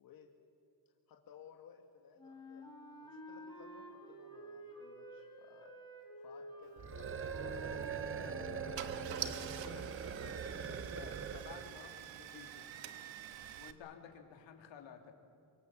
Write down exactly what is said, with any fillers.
وإيه، حتى هو وأنا واقف في العين راح جاي مش قُلت لك اطلع من هنا، قُلت له ما تكلمنيش ف فقعد يكلم فيّا وبتاع فبعد ما رُحت جه البيت. وأنت عندك امتحان خَلع ت